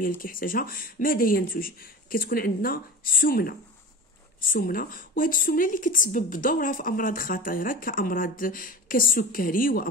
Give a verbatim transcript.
اللي كيحتاجها ماذا ينتج؟ كتكون عندنا سمنه سمنه وهاد السمنه اللي كتسبب بدورها في امراض خطيره كامراض كالسكري و